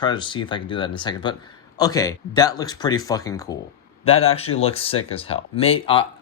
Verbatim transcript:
try to see if I can do that in a second. But, okay, that looks pretty fucking cool. That actually looks sick as hell. May, uh,